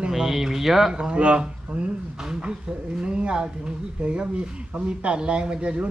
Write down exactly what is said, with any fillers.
มีมีเยอะเหรอของของที่เคยนึกเอาถึงที่เคยก็มีเขามีแปดแรงมันจะรุ่น